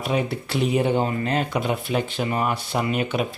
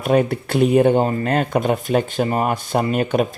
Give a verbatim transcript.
Water అయితే క్లియర్గా ఉన్నాయి. అక్కడ రిఫ్లెక్షన్, ఆ సన్ యొక్క